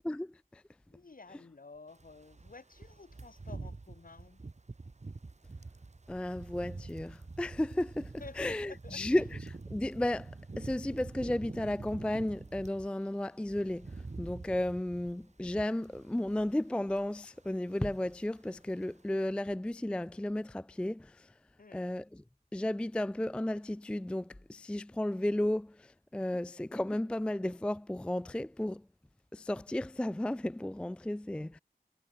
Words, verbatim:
Et alors, heu, voiture ou transport en commun? Ah, voiture. Je des bah, c'est aussi parce que j'habite à la campagne, heu, dans un endroit isolé. Donc, hem, j'aime mon indépendance au niveau de la voiture parce que le le l'arrêt de bus, il est à un kilomètre à pied. Mmh. Heu, J'habite un peu en altitude, donc si je prends le vélo, heu, c'est quand même pas mal d'efforts pour rentrer. Pour sortir, ça va, mais pour rentrer, c'est